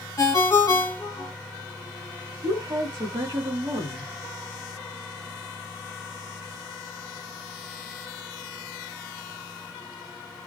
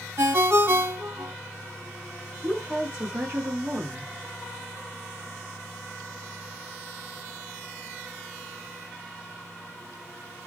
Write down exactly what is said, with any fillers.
Two heads are better than one.